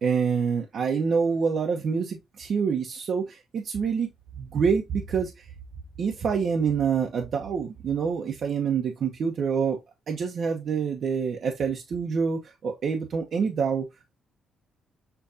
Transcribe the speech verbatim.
and I know a lot of music theories. So it's really great because if I am in a, a D A W, you know, if I am in the computer, or I just have the, the F L Studio or Ableton, any D A W,